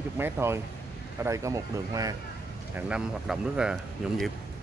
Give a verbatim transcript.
chút mét thôi. Ở đây có một đường hoa hàng năm hoạt động rất là nhộn nhịp.